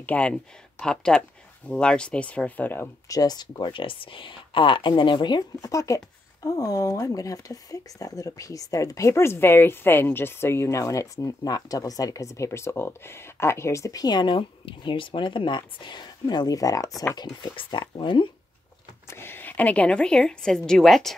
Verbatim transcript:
Again, popped up, large space for a photo. Just gorgeous. Uh, and then over here, a pocket. Oh, I'm going to have to fix that little piece there. The paper is very thin, just so you know, and it's not double-sided because the paper's so old. Uh, here's the piano, and here's one of the mats. I'm going to leave that out so I can fix that one. And again, over here, it says Duet